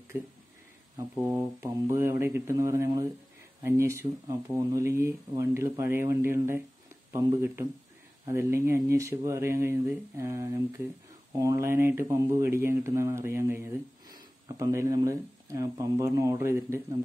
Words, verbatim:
അപ്പോൾ പമ്പ് എവിടെ കിട്ടുമെന്ന് പറഞ്ഞ് നമ്മൾ അന്വേഷിച്ചു. അപ്പോൾ ഒന്നുമില്ലെങ്കിൽ വണ്ടികൾ പഴയ വണ്ടികളുടെ പമ്പ് കിട്ടും. അതല്ലെങ്കിൽ അന്വേഷിച്ചപ്പോൾ അറിയാൻ കഴിഞ്ഞത് നമുക്ക് ഓൺലൈനായിട്ട് പമ്പ് മേടിക്കാൻ കിട്ടുന്നതാണ് അറിയാൻ കഴിഞ്ഞത്. അപ്പോൾ എന്തായാലും നമ്മൾ പമ്പ് പറഞ്ഞ് ഓർഡർ ചെയ്തിട്ടുണ്ട്.